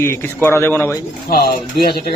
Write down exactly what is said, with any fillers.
কিছু করা যাবে না ভাই? হ্যাঁ, দুই হাজার টাকা